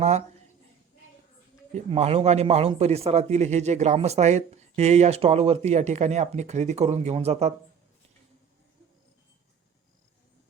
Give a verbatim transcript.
म्हाळुंग आणि म्हाळुंग परिसरातील हे जे ग्रामस्थ आहेत हे या स्टॉलवरती या ठिकाणी आपली खरेदी करून घेऊन जातात.